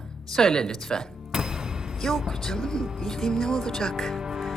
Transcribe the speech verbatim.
Söyle lütfen. Yok canım, bildiğim ne olacak?